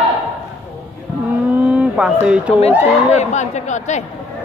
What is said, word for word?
Bà xì chua tiếp. Bạn cho cỡ chơi.